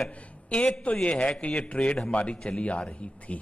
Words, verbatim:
एक तो ये है कि ये ट्रेड हमारी चली आ रही थी,